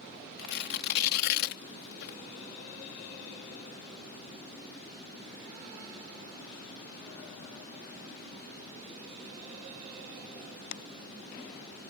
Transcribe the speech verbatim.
(no speech)